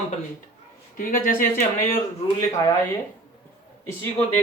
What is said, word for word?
Complete. ठीक है, जैसे जैसे हमने जो रूल लिखाया है ये इसी को देख